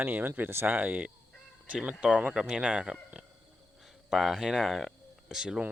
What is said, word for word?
อันนี้มันเป็นสายที่มันต่อมากับให้หน้าครับปลาให้หน้าสิลง